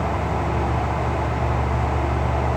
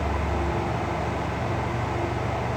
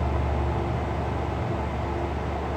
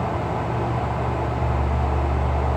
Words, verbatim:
(no speech)